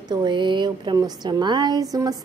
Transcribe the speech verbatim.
Tô eu para mostrar mais uma